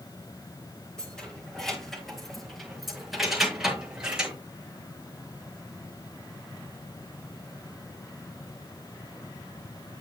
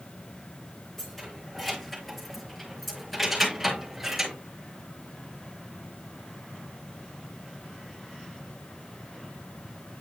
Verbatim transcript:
(no speech)